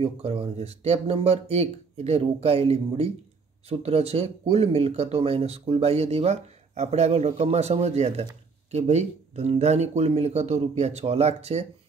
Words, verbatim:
ઉપયોગ કરવાનો છે। સ્ટેપ નંબર એક એટલે રોકાયેલી મૂડી। સૂત્ર છે કુલ મિલકતો માઇનસ કુલ બાહ્ય દેવા। આપણે આગળ રકમમાં સમજ્યા હતા કે ભાઈ ધંધાની કુલ મિલકતો રૂપિયા છ લાખ છે